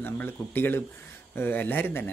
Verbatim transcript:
നമ്മൾ കുട്ടികളും എല്ലാവരും തന്നെ